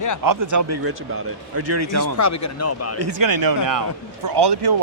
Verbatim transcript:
Yeah. I'll have to tell Big Rich about it. Or did you already tell him? He's probably going to know about it. He's going to know now. For all the people